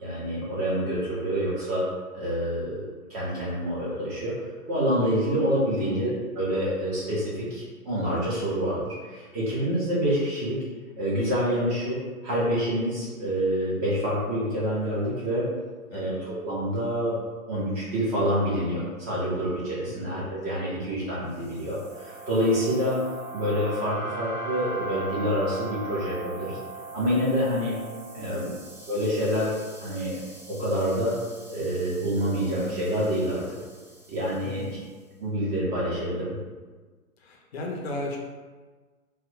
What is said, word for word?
Yani, oraya mı götürülüyor yoksa, eee, kendi kendine mi oraya ulaşıyor? Bu alanla ilgili olabildiğince, böyle, eee, spesifik onlarca soru vardır. Ekibimiz de beş kişilik. Eee, güzel yanı şu, her beşimiz, eee, beş farklı ülkeden geldik ve, eee, toplamda on üç dil falan biliniyor sadece bu grup içerisinde. Herkes, yani, iki üç tane dil biliyor. Dolayısıyla, böyle, farklı farklı, böyle, diller arası bir proje yapabiliriz. Ama yine de, hani, emm, böyle şeyler, hani, o kadar da, eee, bulunamayacak şeyler değil artık. Yani, bu bilgileri paylaşabilirim. Yani, eee, ş